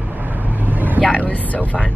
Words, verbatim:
Yeah, it was so fun.